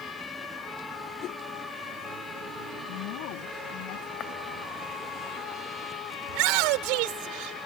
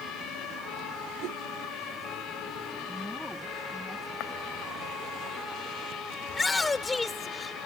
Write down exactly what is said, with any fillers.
Oh, jeez.